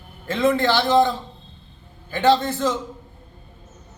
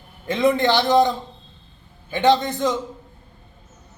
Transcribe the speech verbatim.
ఎల్లుండి ఆదివారం head office